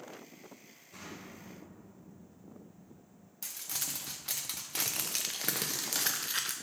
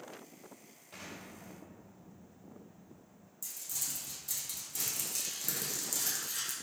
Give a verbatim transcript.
(no speech)